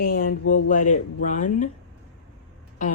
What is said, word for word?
and we'll let it run